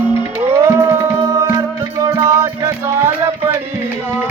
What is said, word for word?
(no speech)